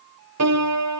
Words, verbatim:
(no speech)